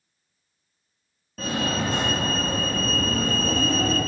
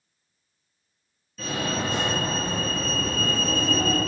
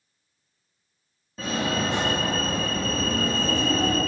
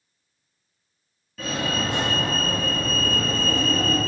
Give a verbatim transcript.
(no speech)